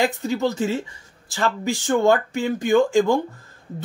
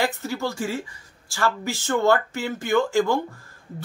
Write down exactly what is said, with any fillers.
x triple three ছাব্বিশশো watt PMPO এবং